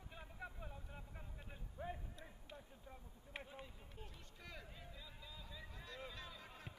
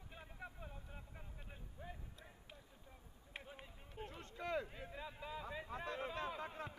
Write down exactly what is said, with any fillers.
Vezi, trebuie să dai central, mă, tu ce mai faci? Ciușcă! Atac rapid!